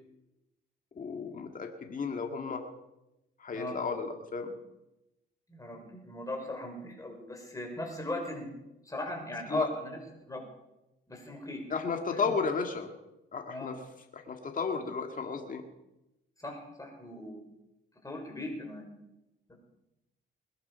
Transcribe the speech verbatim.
ومتأكدين لو هم هيطلعوا آه. والّا لأ، فاهم؟ يا ربي، الموضوع بصراحة مخيف أوي، بس في نفس الوقت إن بصراحة يعني آه، إحنا أنا نفسي أجرّبها، بس مخيف، إحنا في فاهم؟ تطوّر يا باشا، أ إحنا آه، في إحنا في تطوّر دلوقتي، فاهم قصدي إيه؟ صح، صح، وتطوّر كبير كمان.